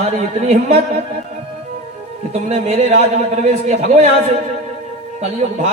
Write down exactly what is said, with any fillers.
तुम्हारी इतनी हिम्मत कि तुमने मेरे राज्य में प्रवेश किया, भगो यहाँ से। कलयुग